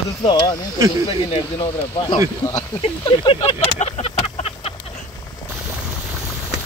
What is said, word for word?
ನೀನು